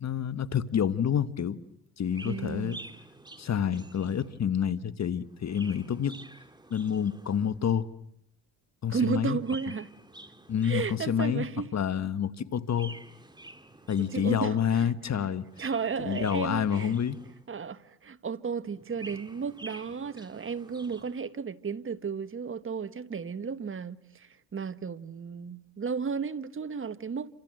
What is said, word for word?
nó nó thực dụng, đúng không? Kiểu chị có thể Ừm. xài cái lợi ích hàng ngày cho chị, thì em nghĩ tốt nhất nên mua một con mô tô, con Có xe mô tô máy, hoặc thôi à? ừ, một con xe Sao máy vậy? hoặc là một chiếc ô tô. Tại Một vì chiếc chị ô tô. giàu mà, trời, Trời chị ơi, giàu ai em mà không biết. ờ, ô tô thì chưa đến mức đó. Trời ơi, em cứ mối quan hệ cứ phải tiến từ từ chứ ô tô thì chắc để đến lúc mà mà kiểu lâu hơn ấy một chút, hoặc là cái mốc